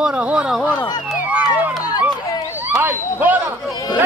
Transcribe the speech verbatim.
Hora, hora, hora. Hora, hora. Hai, hora.